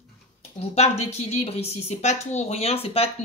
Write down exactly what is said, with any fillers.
On vous parle d'équilibre ici. C'est pas tout ou rien, c'est pas